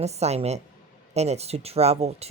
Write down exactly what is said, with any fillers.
assignment, and it's to travel to